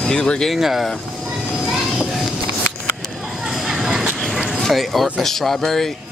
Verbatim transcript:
We're getting a a, or, a strawberry